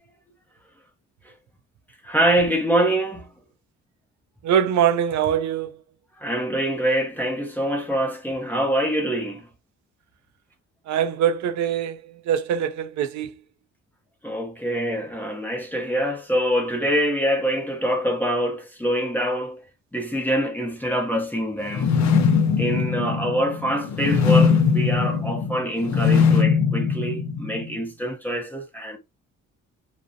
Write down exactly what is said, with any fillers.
Hi, good morning. Good morning, how are you? I'm doing great. Thank you so much for asking. How are you doing? I'm good today, just a little busy. Okay, uh, nice to hear. So, today we are going to talk about slowing down decision instead of rushing them. In uh, our fast paced world, we are often encouraged to act quickly, make instant choices, and